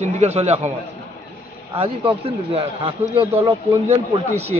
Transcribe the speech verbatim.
syndicate চলে অসমত আজি কওকচোন শাসকীয় দলৰ কোনজন পলিটিচিয়ান